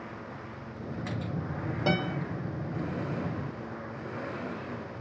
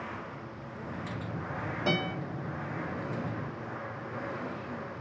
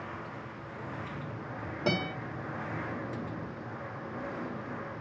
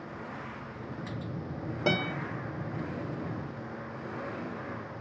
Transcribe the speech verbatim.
(no speech)